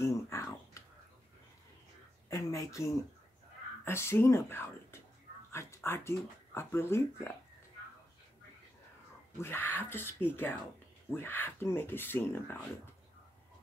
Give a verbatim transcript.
freaking out and making a scene about it. I, I do, I believe that. We have to speak out. We have to make a scene about it.